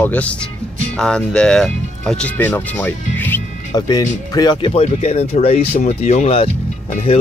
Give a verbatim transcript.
August, and uh, I've just been up to my... I've been preoccupied with getting into racing with the young lad, and he'll